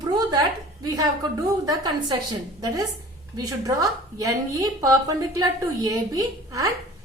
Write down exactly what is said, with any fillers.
prove that we have to do the construction. That is, we should draw N E perpendicular to A B and